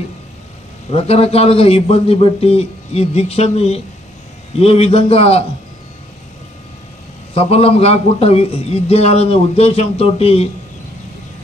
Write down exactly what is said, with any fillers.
రకరకాలుగా ఇబ్బంది పెట్టి ఈ దీక్షని ఏ విధంగా సఫలం కాకుండా ఇది చేయాలనే ఉద్దేశంతో